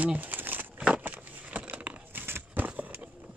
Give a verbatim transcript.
Ini